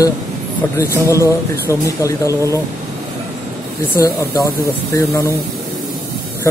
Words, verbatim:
federation ਵੱਲੋਂ ਤੇ ਸ਼੍ਰੋਮਣੀ ਅਕਾਲੀ ਦਲ ਵੱਲੋਂ ਇਸ ਅਰਦਾਸ ਦਿਵਸ ਤੇ ਉਹਨਾਂ ਨੂੰ